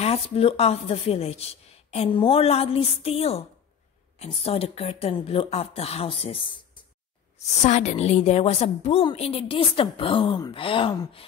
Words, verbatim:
Hats blew off the village, and more loudly still, and so the curtain blew off the houses. Suddenly there was a boom in the distance, boom, boom,